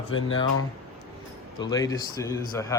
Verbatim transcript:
And now the latest is I have